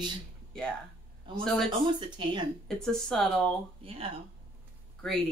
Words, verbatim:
Yeah. Almost so a, it's almost a tan. It's a subtle yeah gradient.